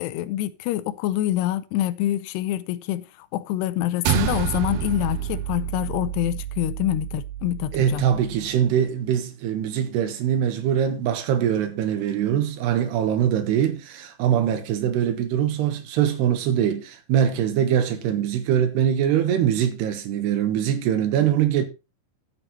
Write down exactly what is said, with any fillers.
e, bir köy okuluyla e, büyük şehirdeki okulların arasında o zaman illaki farklar ortaya çıkıyor, değil mi Mithat, Mithat E, Hocam? tabii ki şimdi biz e, müzik dersini mecburen başka bir öğretmene veriyoruz. Hani alanı da değil ama merkezde böyle bir durum söz, söz konusu değil. Merkezde gerçekten müzik öğretmeni geliyor ve müzik dersini veriyor. Müzik yönünden onu